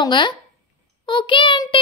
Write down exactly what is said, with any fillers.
Okay aunty.